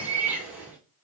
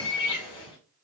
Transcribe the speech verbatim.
(no speech)